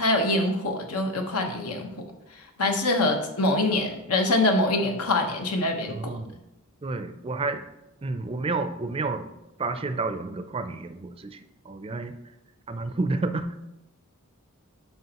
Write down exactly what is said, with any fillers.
还有烟火，就有跨年烟火，蛮适合某一年人生的某一年跨年去那边过的。对，我还嗯，我没有我没有发现到有那个跨年烟火的事情哦，原来还蛮酷的。